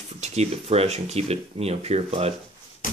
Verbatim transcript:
to keep it fresh and keep it, you know, purified.